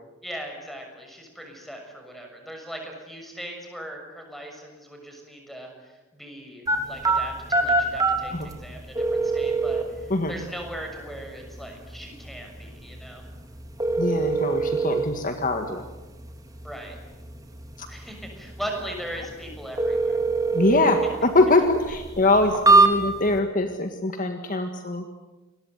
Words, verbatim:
Yeah, exactly. She's pretty set for whatever. There's like a few states where her license would just need to be like adapted to, like she'd have to take an exam in a different state, but there's Mm-hmm. nowhere to where it's like she can't be, you know? Yeah, no, she can't do psychology. Right. Luckily, there is people everywhere. Yeah. You're always going to need a therapist or some kind of counseling.